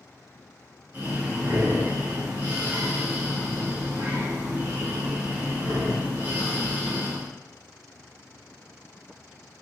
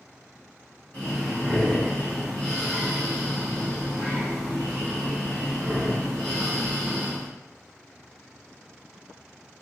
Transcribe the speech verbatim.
(no speech)